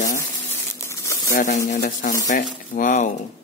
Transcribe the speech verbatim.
Ya, sekarangnya udah sampai. Wow.